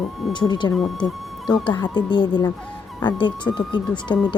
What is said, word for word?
ঝুড়িটার মধ্যে, তো ওকে হাতে দিয়ে দিলাম। আর দেখছো তো কি দুষ্টামিটা